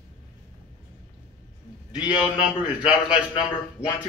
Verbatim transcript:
D L number, his driver's license number, one two